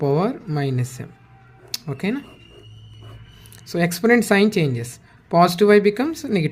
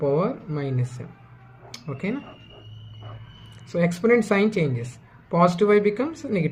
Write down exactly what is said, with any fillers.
Power minus ఎం. ఓకేనా? So exponent sign changes. Positive y becomes negative.